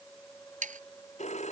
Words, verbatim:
(no speech)